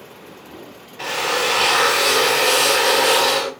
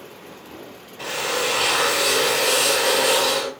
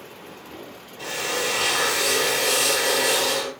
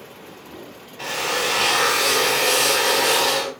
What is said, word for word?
(no speech)